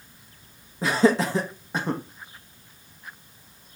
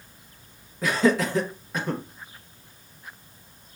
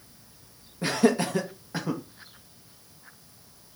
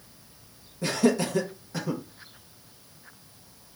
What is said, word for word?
(no speech)